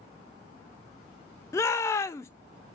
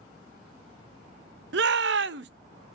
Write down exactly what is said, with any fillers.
Lose!